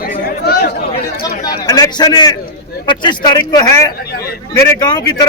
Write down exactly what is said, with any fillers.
Election पच्चीस तारीख को है। मेरे गांव की तरफ